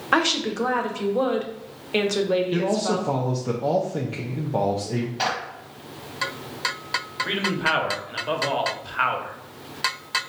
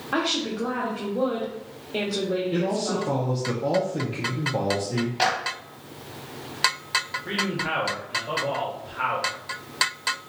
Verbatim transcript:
I should be glad if you would, answered Lady Isabel. It also follows that all thinking involves a... freedom and power, and above all, power.